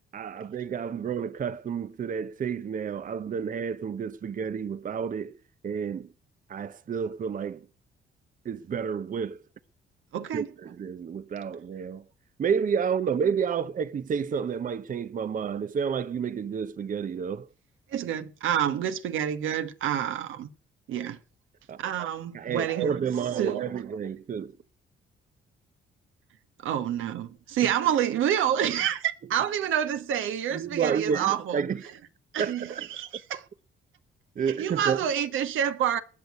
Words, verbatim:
I, I think I've grown accustomed to that taste now. I've done had some good spaghetti without it, and I still feel like it's better with Okay. than without now. Maybe I don't know. Maybe I'll actually taste something that might change my mind. It sounds like you make a good spaghetti though. It's good. Um, good spaghetti, good. Um, yeah. Um, I add wedding shrimp in mine with soup. everything too. Oh no. See, I'm only we only I don't even know what to say. Your spaghetti is awful. You might as well eat the Chef Bar